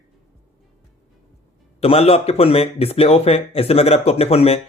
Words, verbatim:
तो मान लो आपके फ़ोन में डिस्प्ले ऑफ है, ऐसे में अगर आपको अपने फ़ोन में